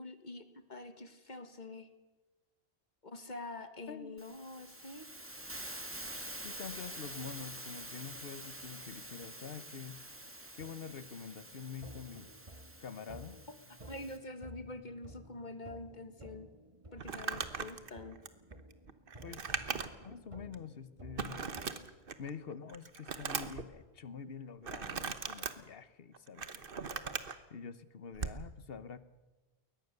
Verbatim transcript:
y padre, qué feo se ve. O sea, el logo ese. Sí, están feos los monos, como que no fue así como que dijeras, ah, qué, qué buena recomendación me hizo mi camarada. Ay, no seas así porque lo uso con buena intención, porque sabes que gustan. Pues, más o menos, este, me dijo, no, es que está muy bien hecho, muy bien logrado, el maquillaje y sabe. Y yo así como de, ah, pues habrá